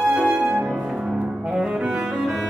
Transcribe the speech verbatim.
(no speech)